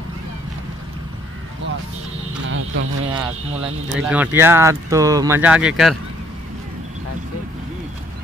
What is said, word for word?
गठिया तो मजा आगे कर